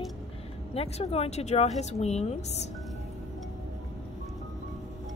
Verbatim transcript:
Next we're going to draw his wings.